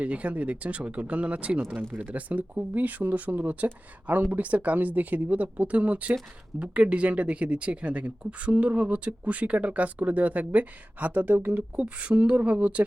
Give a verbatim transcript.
যেখান থেকে দেখছেন সবাইকে ওয়েলকাম জানাচ্ছি নতুন এক ভিডিওতে। আজকে কিন্তু খুবই সুন্দর সুন্দর হচ্ছে আড়ং বুটিক্সের কামিজ দেখিয়ে দিব। তার প্রথম হচ্ছে বুকের ডিজাইনটা দেখিয়ে দিচ্ছি। এখানে দেখেন খুব সুন্দরভাবে হচ্ছে কুশি কাটার কাজ করে দেওয়া থাকবে, হাতাতেও কিন্তু খুব সুন্দরভাবে হচ্ছে